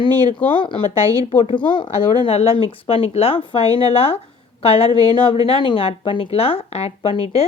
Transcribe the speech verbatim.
தண்ணி இருக்கும், நம்ம தயிர் போட்டிருக்கோம், அதோடு நல்லா மிக்ஸ் பண்ணிக்கலாம். ஃபைனலாக கலர் வேணும் அப்படின்னா நீங்கள் ஆட் பண்ணிக்கலாம். ஆட் பண்ணிவிட்டு